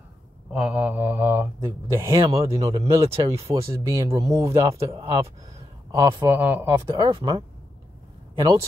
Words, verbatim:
uh, uh, the the hammer, you know, the military forces being removed off the off off uh, off the earth, man. And